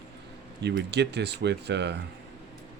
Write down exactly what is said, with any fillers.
You would get this with uh,